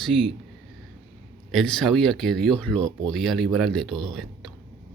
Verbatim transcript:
Sí, él sabía que Dios lo podía librar de todo esto.